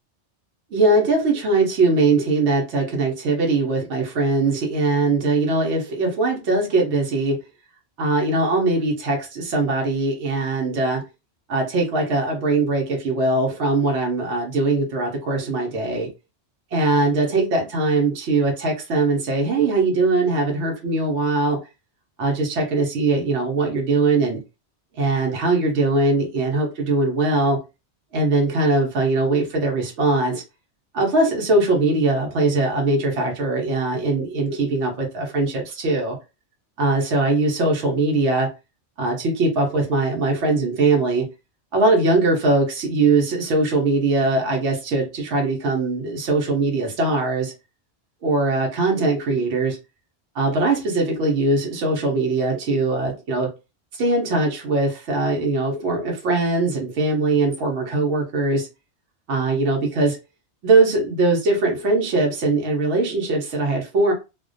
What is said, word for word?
Yeah, I definitely try to maintain that, uh, connectivity with my friends, and, uh, you know, if if life does get busy, uh, you know, I'll maybe text somebody and, uh, uh, take, like, a a brain break, if you will, from what I'm, uh, doing throughout the course of my day, and, uh, take that time to, uh, text them and say, "Hey, how you doing? Haven't heard from you in a while. Uh, just checking to see, uh, you know, what you're doing and and how you're doing, and hope you're doing well," and then kind of, uh, you know, wait for their response. Uh, plus, social media plays a, a major factor uh, in in keeping up with uh, friendships too. Uh, so I use social media uh, to keep up with my my friends and family. A lot of younger folks use social media, I guess, to to try to become social media stars or uh, content creators. Uh, but I specifically use social media to, uh, you know, stay in touch with, uh, you know, for uh, friends and family and former coworkers. Uh, you know, because those those different friendships and, and relationships that I had formed